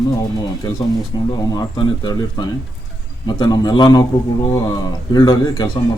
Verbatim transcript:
ಅವನು ಕೆಲಸ ಮುಗಿಸ್ಕೊಂಡು ಅವನು ಆಗ್ತಾನೆ ತೆರಳಿರ್ತಾನೆ. ಮತ್ತು ನಮ್ಮೆಲ್ಲ ನೌಕರುಗಳು ಫೀಲ್ಡಲ್ಲಿ ಕೆಲಸ ಮಾಡ್ತಾರೆ.